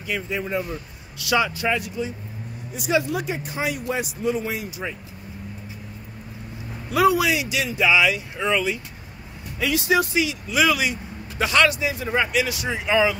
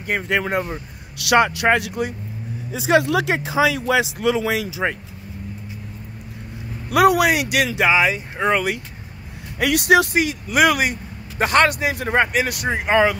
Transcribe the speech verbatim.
games they were never shot tragically. It's because look at Kanye West, Lil Wayne, Drake. Lil Wayne didn't die early, and you still see literally the hottest names in the rap industry are